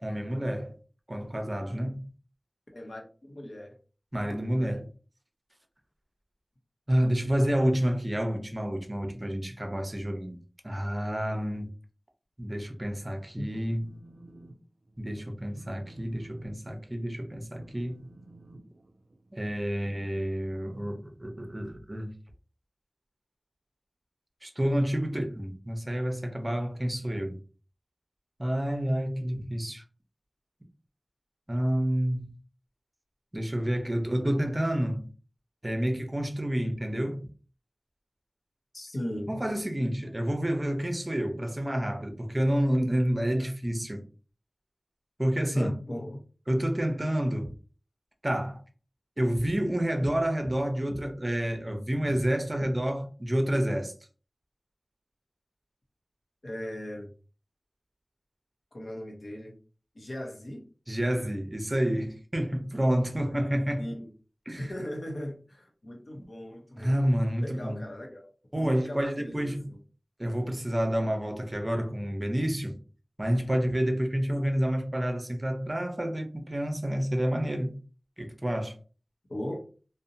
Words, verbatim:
Homem e mulher, quando casados, né? É marido e mulher. Marido e mulher. Ah, deixa eu fazer a última aqui, a última, a última, a última, pra gente acabar esse joguinho. Ah, deixa eu pensar aqui. Deixa eu pensar aqui, deixa eu pensar aqui, deixa eu pensar aqui. É... Estou no antigo. Te- Essa aí vai ser acabar quem sou eu. Ai, ai, que difícil. Hum, deixa eu ver aqui. Eu tô, eu tô tentando é, meio que construir, entendeu? Vamos Sim. fazer o seguinte: eu vou ver, ver quem sou eu, para ser mais rápido, porque eu não, não- é difícil. Porque Tá assim, bom. eu tô tentando. Tá, eu vi um redor ao redor de outra. É, eu vi um exército ao redor de outro exército. É, como é o nome dele? Geazi? Geazi, isso aí. Pronto. Sim. Muito bom, muito Ah, bom. mano, muito Legal, bom. cara, legal. Ou a Podia gente pode acabar tudo depois. assim. Eu vou precisar dar uma volta aqui agora com o Benício, mas a gente pode ver depois pra gente organizar umas paradas assim pra, pra fazer com criança, né? Seria maneiro. O que que tu acha? Pô.